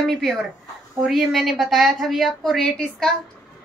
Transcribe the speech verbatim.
Pure. और ये मैंने बताया था भी आपको रेट इसका